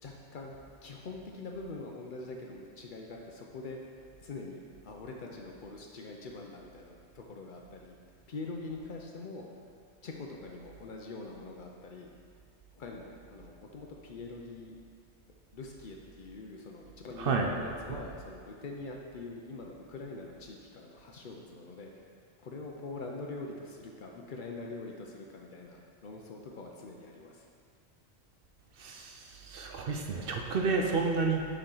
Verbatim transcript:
若干基本的な部分は同じだけども違いがあって、そこで常にあ俺たちのボルシチが一番だみたいなところがあったり、ピエロギに関してもチェコとかにも同じようなものがあったり、他にももともとピエロギルスキエっていうその一番有名なやつは、はい、そのルテニアっていう今のウクライナの地域からの発祥物なので、これをポーランド料理とするかウクライナ料理とするかみたいな論争とかは常にあります。すごいですね。直でそんなに